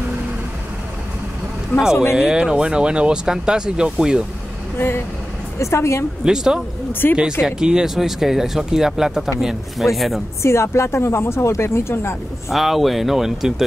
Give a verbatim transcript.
Más ah, o bueno, menitos. bueno, bueno, vos cantás y yo cuido. Eh, está bien. ¿Listo? Sí, que porque... es que aquí eso es que eso aquí da plata también, me pues, dijeron. Si da plata nos vamos a volver millonarios. Ah, bueno, bueno, te